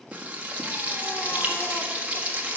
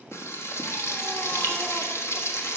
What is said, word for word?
(no speech)